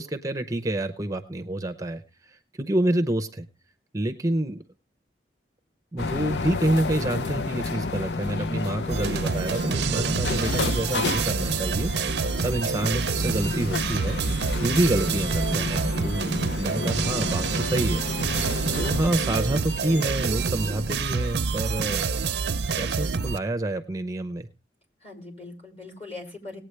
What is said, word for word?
कहते हैं, "अरे ठीक है यार, कोई बात नहीं, हो जाता है।" क्योंकि वो मेरे दोस्त हैं। लेकिन वो भी कहीं न कहीं जानते हैं कि ये चीज़ गलत है। मैंने अपनी माँ को जब ये बताया तो मेरी माँ ने कहा कि बेटा तुझे ऐसा नहीं करना चाहिए। सब इंसान है, सबसे गलती होती है, तू भी गलतियाँ करता है। तो मैंने कहा हाँ, बात तो सही है। तो हाँ, साझा तो की है, लोग समझाते भी हैं पर कैसे इसको लाया जाए अपने नियम में? हाँ जी, बिल्कुल, बिल्कुल ऐसी परि